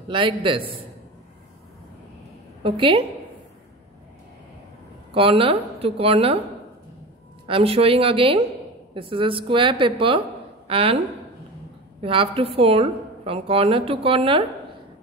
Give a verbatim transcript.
like this. Okay, corner to corner. I am showing again. This is a square paper and you have to fold from corner to corner